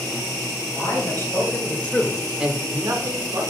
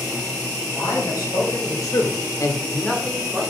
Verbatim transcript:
I have spoken the truth, and nothing but